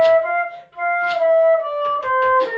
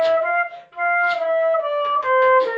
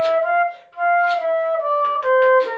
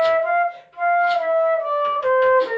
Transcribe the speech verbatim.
(no speech)